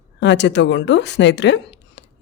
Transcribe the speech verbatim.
ಆಚೆ ತೊಗೊಂಡು ಸ್ನೇಹಿತರೆ